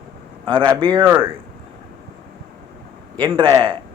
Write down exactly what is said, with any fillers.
ரபியுல் என்ற